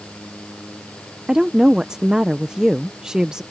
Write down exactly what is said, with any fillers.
I don't know what's the matter with you, she observed.